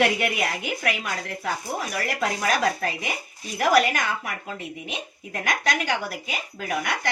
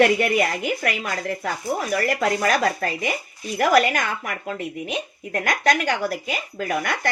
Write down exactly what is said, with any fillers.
ಗರಿಗರಿಯಾಗಿ fry ಮಾಡಿದ್ರೆ ಸಾಕು, ಒಂದೊಳ್ಳೆ ಪರಿಮಳ ಬರ್ತಾ ಇದೆ. ಈಗ ಒಲೆನ ಆಫ್ ಮಾಡ್ಕೊಂಡಿದ್ದೀನಿ. ಇದನ್ನ ತಣ್ಣಗಾಗೋದಕ್ಕೆ ಬಿಡೋಣ.